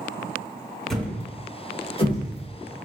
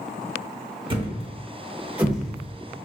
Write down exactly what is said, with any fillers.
(no speech)